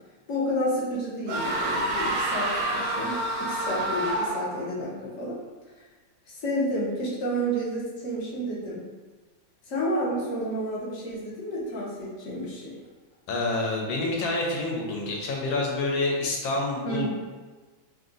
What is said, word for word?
Bu o kadar sıkıcı değil. iki saat, iki saat, iki saat, elli dakika falan. Sevdim. Keşke daha önce izleseymişim dedim. Sen var mı son zamanlarda bir şey izledin mi? Tavsiye edeceğim bir şey. Ee, benim bir tane film buldum geçen. Biraz böyle Hı. İstanbul